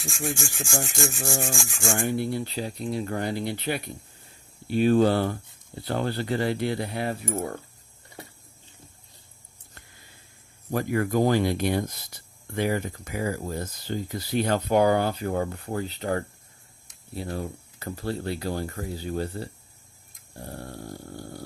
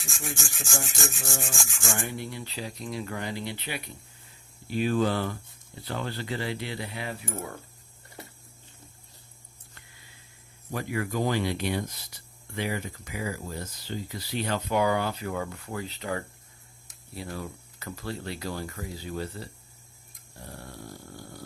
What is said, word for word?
Simply just a bunch of uh, grinding and checking and grinding and checking. You, uh, it's always a good idea to have your, what you're going against there to compare it with, so you can see how far off you are before you start, you know, completely going crazy with it. Uh,